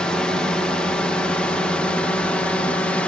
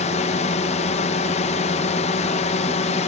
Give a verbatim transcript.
(no speech)